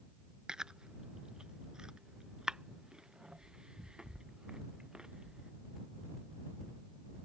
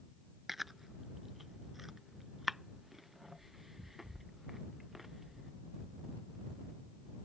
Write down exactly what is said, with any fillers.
(no speech)